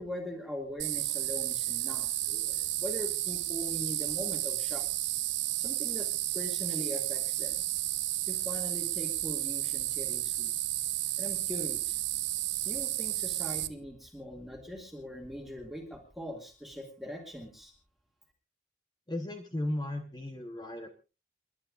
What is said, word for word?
whether awareness alone is enough or whether people need a moment of shock, something that personally affects them, to finally take pollution seriously. And I'm curious, do you think society needs small nudges or major wake up calls to shift directions? I think you might be right